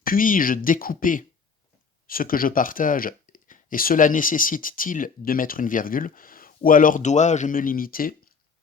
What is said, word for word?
Puis-je découper ce que je partage et cela nécessite-t-il de mettre une virgule? Ou alors dois-je me limiter